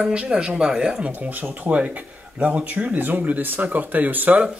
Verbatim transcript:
Allonger la jambe arrière, donc on se retrouve avec la rotule, les ongles des cinq orteils au sol,